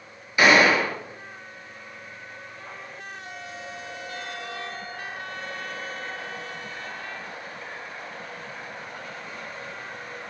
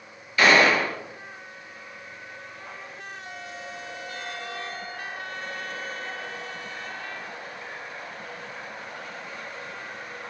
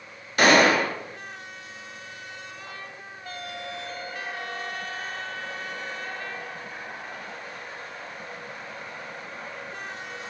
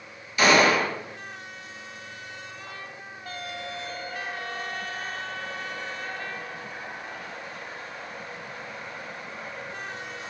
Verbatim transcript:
(no speech)